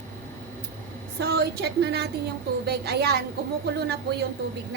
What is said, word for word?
So, i-check na natin yung tubig. Ayan, kumukulo na po yung tubig